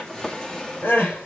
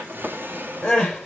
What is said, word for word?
Eh.